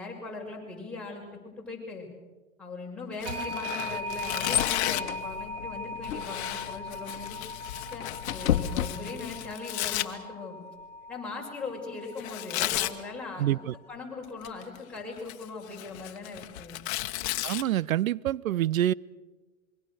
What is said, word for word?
தயாரிப்பாளர்களை பெரிய ஆளுகிட்ட கூப்பிட்டு போயிட்டு அவர் இன்னும் வேற மாதிரி மாட்டாங்கல்ல இப்படி வந்துருக்க வேண்டிய படம் சொல்லணும். ஒரே நினைச்சாலே இவ்வளவு மாற்றுவோம். ஏன்னா மாஸ் ஹீரோ வச்சு எடுக்கும்போது அவங்களால பணம் கொடுக்கணும், அதுக்கு கதை கொடுக்கணும் அப்படிங்கிற மாதிரி தானே இருக்கு. ஆமாங்க. கண்டிப்பா இப்ப விஜய்